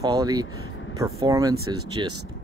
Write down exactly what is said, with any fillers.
quality, performance is just